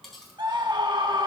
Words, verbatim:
(no speech)